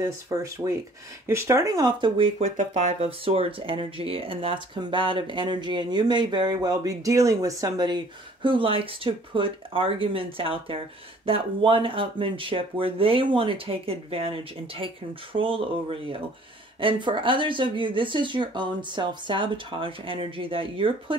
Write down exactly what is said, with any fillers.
this first week. You're starting off the week with the Five of Swords energy, and that's combative energy, and you may very well be dealing with somebody who likes to put arguments out there, that one-upmanship where they want to take advantage and take control over you. And for others of you, this is your own self-sabotage energy that you're putting